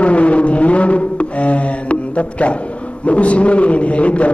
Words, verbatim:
weydiiyey dadka ma u siman yihiin helidda